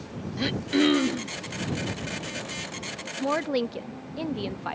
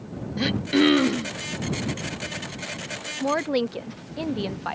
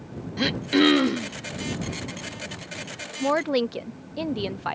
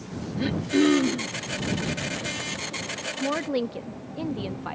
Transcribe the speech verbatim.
Smart Lincoln, Indian fight.